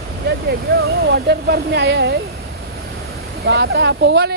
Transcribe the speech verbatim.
ये देखिए वो वाटर पार्क में आया है, तो आता पोवा